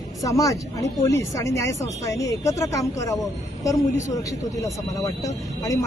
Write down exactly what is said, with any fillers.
समाज आणि पोलीस आणि न्यायसंस्था यांनी एकत्र काम करावं तर मुली सुरक्षित होतील असं मला वाटतं. आणि